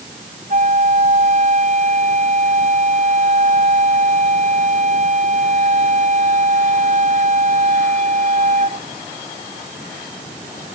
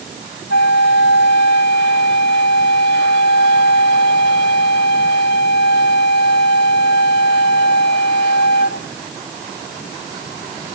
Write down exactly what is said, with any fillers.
(no speech)